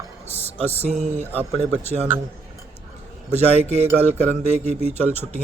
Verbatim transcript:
ਅਸੀਂ ਆਪਣੇ ਬੱਚਿਆਂ ਨੂੰ ਬਜਾਏ ਕਿ ਇਹ ਗੱਲ ਕਰਨ ਦੇ ਕਿ ਵੀ ਚੱਲ ਛੁੱਟੀਆਂ